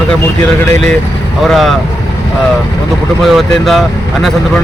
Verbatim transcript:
ಮೂರ್ತಿ ಹೊರಗಡೆಯಲ್ಲಿ ಅವರ ಒಂದು ಕುಟುಂಬದ ವತಿಯಿಂದ ಅನ್ನ ಸಂತರ್ಪಣೆ